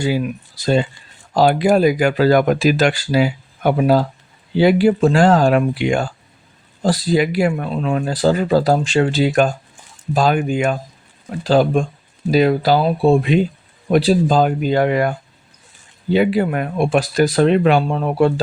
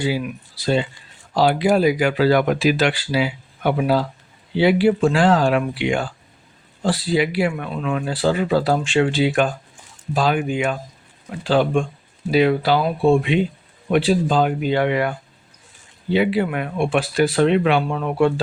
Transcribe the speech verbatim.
से आज्ञा लेकर प्रजापति दक्ष ने अपना यज्ञ पुनः आरंभ किया। उस यज्ञ में उन्होंने सर्वप्रथम शिव जी का भाग दिया, तब देवताओं को भी उचित भाग दिया गया। यज्ञ में उपस्थित सभी ब्राह्मणों को